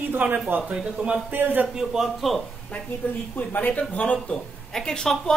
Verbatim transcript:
কি ধরনের পদার্থ, এটা তোমার তেল জাতীয় পদার্থ নাকি এটা লিকুইড, মানে এটার ঘনত্ব এক এক সব